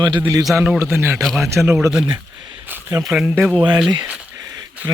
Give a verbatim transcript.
മറ്റേ ദിലീപ് സാറിൻ്റെ കൂടെ തന്നെ കേട്ടോ, പാച്ചൻ്റെ കൂടെ തന്നെ. ഞാൻ ഫ്രണ്ട് പോയാൽ